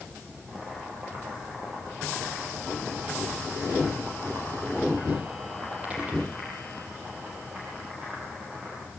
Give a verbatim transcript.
(no speech)